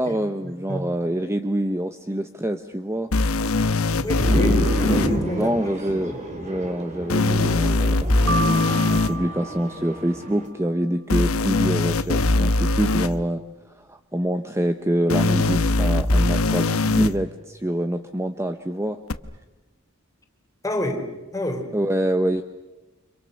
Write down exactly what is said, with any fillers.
Genre, euh, il réduit aussi le stress, tu vois. Genre, je, je, j'avais une publication sur Facebook qui avait dit que plusieurs recherches scientifiques genre, euh, ont montré que la musique a un impact direct sur notre mental, tu vois. Ah oui, ah oui. Ouais, ouais.